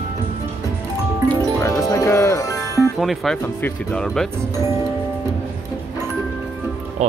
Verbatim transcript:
Alright, let's make a twenty-five and fifty dollar bets. Oh,